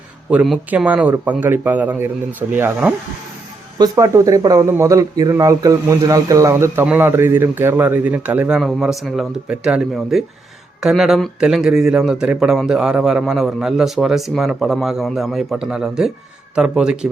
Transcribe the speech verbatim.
ஒரு முக்கியமான ஒரு பங்களிப்பாக தாங்க இருந்துன்னு சொல்லி ஆகணும். புஷ்பா டூ திரைப்படம் வந்து முதல் இரு நாட்கள் மூன்று நாட்கள்லாம் வந்து தமிழ்நாடு ரீதியிலும் கேரளா ரீதியிலும் கலைவான விமர்சனங்களை வந்து பெற்றாலுமே வந்து கன்னடம் தெலுங்கு ரீதியில் வந்து திரைப்படம் வந்து ஆரவாரமான ஒரு நல்ல சுவாரஸ்யமான படமாக வந்து அமையப்பட்டனால வந்து தற்போதைக்கு